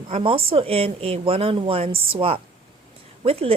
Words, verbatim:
I'm also in a one-on-one swap with